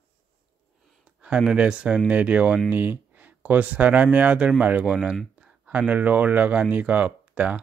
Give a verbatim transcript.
하늘에서 내려온 이 곧 사람의 아들 말고는 하늘로 올라간 이가 없다.